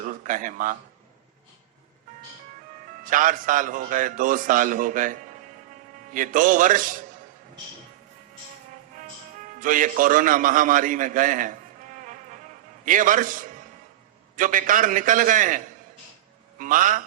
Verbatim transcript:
जरूर कहें माँ, चार साल हो गए, दो साल हो गए, ये दो वर्ष जो ये कोरोना महामारी में गए हैं, ये वर्ष जो बेकार निकल गए हैं, माँ